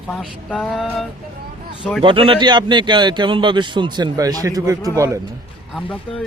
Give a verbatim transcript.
পাঁচটা ঘটনাটি আপনি কেমন ভাবে শুনছেন ভাই, সেটুকু একটু বলেন। আমরা তো